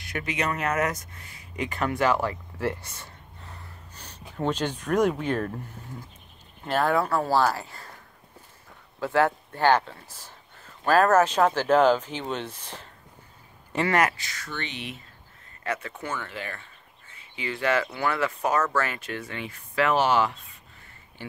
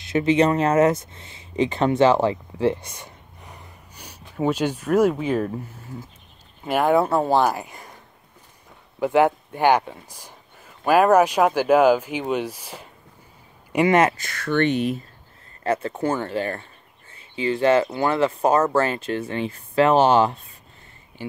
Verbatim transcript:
should be going out as, it comes out like this. Which is really weird. And I don't know why. But that happens. Whenever I shot the dove, he was in that tree at the corner there. He was at one of the far branches and he fell off